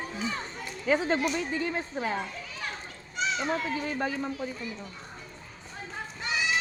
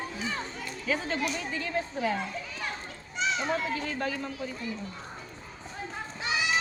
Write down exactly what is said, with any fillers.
Yes, nagbubait di game extra. Kamu to gibay bagi ma'am ko dito nito.